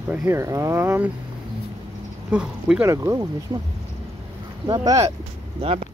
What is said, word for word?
Right here. Um, we got a good one. This one. Not bad. Not bad.